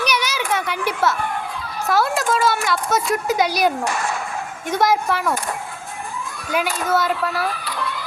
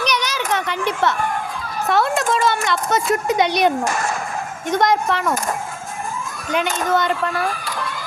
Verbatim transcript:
இங்கே தான் இருக்கான் கண்டிப்பாக. சவுண்டு போடுவோம்ல, அப்போ சுட்டு தள்ளிடணும். இதுவாக இருப்பானோ இல்லைன்னா இதுவாக இருப்பானா?